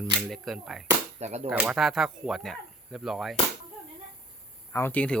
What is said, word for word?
มันเล็กเกินไปแต่ก็โดนแต่ว่าถ้าถ้าขวดเนี่ยเรียบร้อยเอาจริงถือ